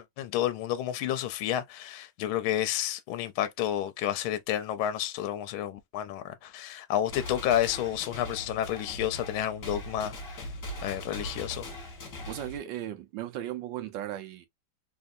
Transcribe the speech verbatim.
en todo el mundo como filosofía, yo creo que es un impacto que va a ser eterno para nosotros como seres humanos, ¿verdad? ¿A vos te toca eso? ¿Sos una persona religiosa? ¿Tenés algún dogma eh, religioso? O sea que eh, me gustaría un poco entrar ahí